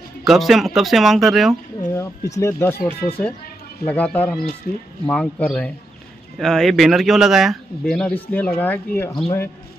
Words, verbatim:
कब से कब से मांग कर रहे हो? पिछले दस वर्षों से लगातार हम इसकी मांग कर रहे हैं। ये बैनर क्यों लगाया? बैनर इसलिए लगाया कि हमें